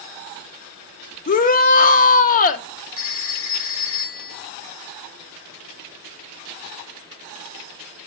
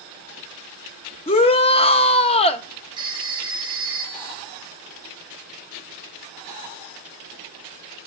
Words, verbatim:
(no speech)